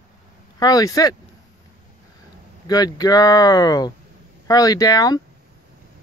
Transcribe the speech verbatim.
Harley, sit. Good girl. Harley, down.